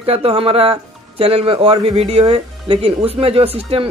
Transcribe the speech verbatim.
का तो हमारा चैनल में और भी वीडियो है, लेकिन उसमें जो सिस्टम